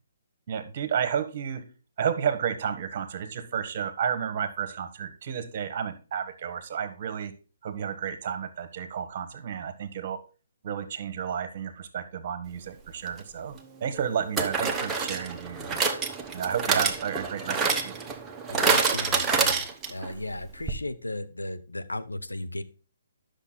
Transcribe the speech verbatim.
Yeah, dude, I hope you I hope you have a great time at your concert. It's your first show. I remember my first concert. To this day, I'm an avid goer, so I really hope you have a great time at that J. Cole concert, man. I think it'll really change your life and your perspective on music for sure. So thanks for letting me know. Thanks for sharing, dude. And I hope you have a, a great rest of the Uh, yeah, I appreciate the the the outlooks that you gave